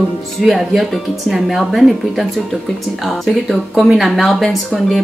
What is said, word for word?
Zui avion to kiti na Melbourne et puis tant que to kiti a ce que to commune à Melbourne seconde